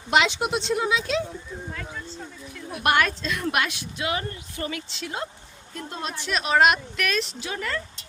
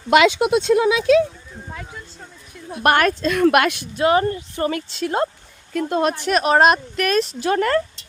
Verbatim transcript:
বাইশ কত ছিল নাকি বাইশ বাইশ জন শ্রমিক ছিল, কিন্তু হচ্ছে ওরা তেইশ জনের